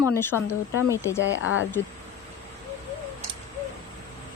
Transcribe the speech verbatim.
মনের সন্দেহটা মিটে যায়। আর যদি